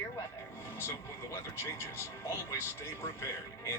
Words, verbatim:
Your weather. So when the weather changes, always stay prepared. And